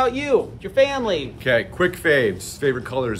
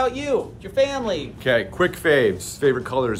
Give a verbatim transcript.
about you, your family. Okay, quick faves, favorite colors.